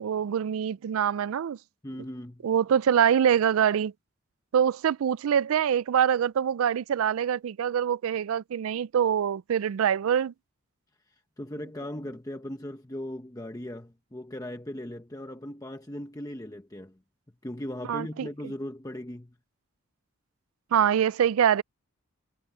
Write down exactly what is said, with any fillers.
वो गुरमीत नाम है ना, हम्म हम्म वो तो चला ही लेगा गाड़ी। तो उससे पूछ लेते हैं एक बार, अगर तो वो गाड़ी चला लेगा ठीक है, अगर वो कहेगा कि नहीं तो फिर ड्राइवर। तो फिर एक काम करते हैं अपन, सिर्फ जो गाड़ियाँ वो किराए पे ले लेते हैं और अपन पाँच दिन के लिए ले लेते हैं, क्योंकि वहां पे हाँ भी अपने ठीक को है। जरूरत पड़ेगी। हाँ ये सही कह रहे